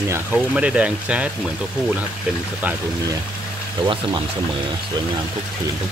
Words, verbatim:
เนี่ยเขาไม่ได้แดงแซดเหมือนตัวผู้นะครับเป็นสไตล์ตัวเมียแต่ว่าสม่ำเสมอสวยงามทุกผืนทุก